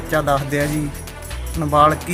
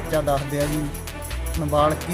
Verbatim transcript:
ਜਾਂ ਦੱਸਦੇ ਆ ਜੀ ਨਾਬਾਲਗ